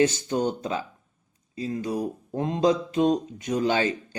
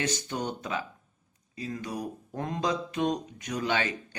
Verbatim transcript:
ಸ್ತೋತ್ರ. ಇಂದು ಒಂಬತ್ತು ಜುಲೈ